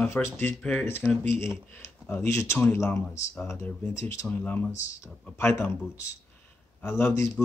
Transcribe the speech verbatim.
My first digit pair is gonna be a. Uh, these are Tony Lamas. Uh, they're vintage Tony Lamas, uh, Python boots. I love these boots.